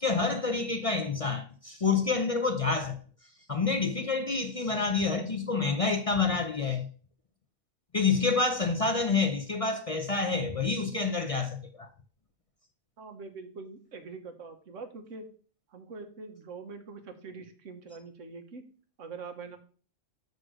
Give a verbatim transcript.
कि हर तरीके का इंसान स्पोर्ट्स के अंदर वो जा सकता। हमने डिफिकल्टी इतनी बना दी है, हर चीज को महंगा इतना बना दिया है कि जिसके पास संसाधन है, जिसके पास पैसा है, वही उसके अंदर जा सकेगा। हाँ, मैं बिल्कुल एग्री करता हूँ आपकी बात, क्योंकि हमको ऐसे गवर्नमेंट को भी सब्सिडी स्कीम चलानी चाहिए कि अगर आप है ना